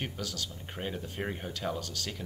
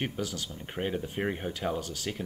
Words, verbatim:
astute businessman and created the Ferry Hotel as a second